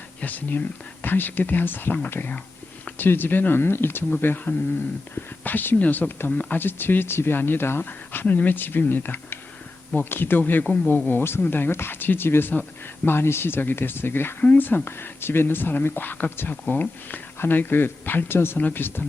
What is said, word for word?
예수님 당신께 대한 사랑을 해요. 저희 집에는 천구백팔십 년서부터 아주 저희 집이 아니라 하나님의 집입니다. 뭐 기도회고 뭐고 성당이고 다 저희 집에서 많이 시작이 됐어요. 그래 항상 집에 있는 사람이 꽉꽉 차고 하나의 그 발전소나 비슷한